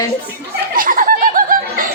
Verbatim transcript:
Yes.